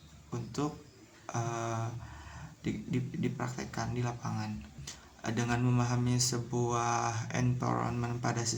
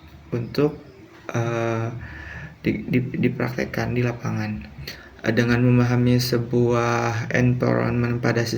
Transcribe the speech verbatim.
untuk uh, di, di, dipraktekkan di lapangan. Uh, dengan memahami sebuah environment pada